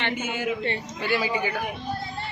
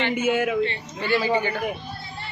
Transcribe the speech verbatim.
India,